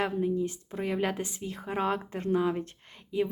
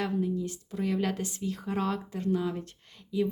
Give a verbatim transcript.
впевненість, проявляти свій характер навіть. І